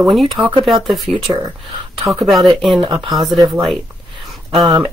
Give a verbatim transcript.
When you talk about the future, talk about it in a positive light. Um,